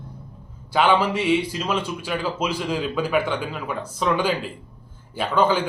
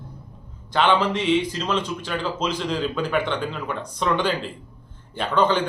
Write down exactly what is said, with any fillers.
చాలా మంది సినిమాలో చూపించినట్టుగా పోలీసులు ఇబ్బంది పెడతారు అదని అనుకోండి, అస్సలు ఉండదండి. ఎక్కడో ఒకళ్ళు